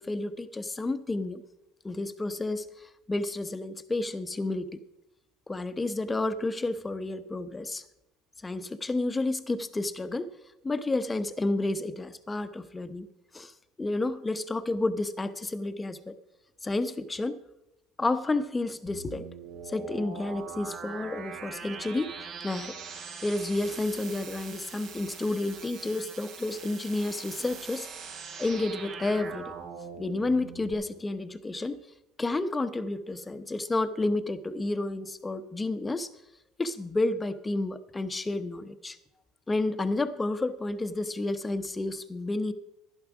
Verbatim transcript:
Failure teaches something new. This process builds resilience, patience, humility, qualities that are crucial for real progress. Science fiction usually skips this struggle, but real science embraces it as part of learning. You know, let's talk about this accessibility as well. Science fiction often feels distant, set in galaxies far away for century ahead. Whereas real science, on the other hand, is something students, teachers, doctors, engineers, researchers engage with every day. Anyone with curiosity and education can contribute to science. It's not limited to heroines or genius. It's built by teamwork and shared knowledge. And another powerful point is this: real science saves many